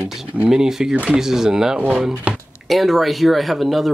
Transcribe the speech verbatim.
minifigure pieces in that one. And right here I have another